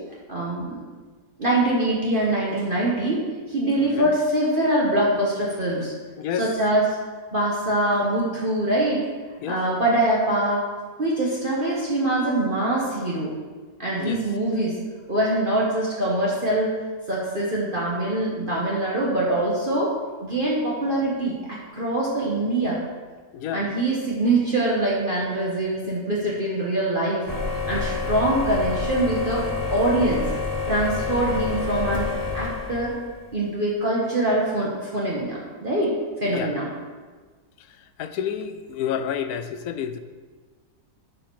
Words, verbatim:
Um, nineteen eighty and nineteen ninety, he delivered several blockbuster films such Yes, as Basa, Muthu, right? yes, Uh, Padayappa, which established him as a mass hero. And his yes, movies were not just commercial success in Tamil, Tamil Nadu, but also gained popularity across the India. yeah, And his signature like mannerism, simplicity in real life, and strong connection with the audience transferred him from an actor into a cultural phen- phenomena, right? yeah. Phenomena. Actually, you are right. As you said, is